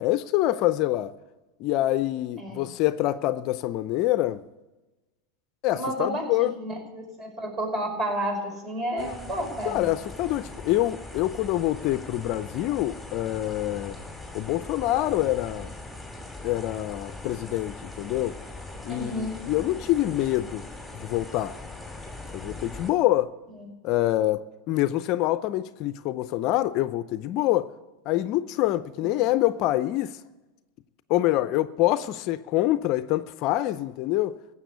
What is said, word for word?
É isso que você vai fazer lá. E aí É, você é tratado dessa maneira, é é uma assustador. babaquice, né? Se você for colocar uma palavra assim, é pouca, Cara, é né? assustador. Tipo, eu, eu quando eu voltei pro Brasil, é, o Bolsonaro era, era presidente, entendeu? E, e eu não tive medo de voltar. Eu voltei de boa. Sim. É, mesmo sendo altamente crítico ao Bolsonaro, eu voltei de boa. Aí no Trump, que nem é meu país, ou melhor, eu posso ser contra e tanto faz, entendeu?